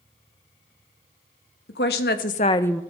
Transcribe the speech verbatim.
The question that society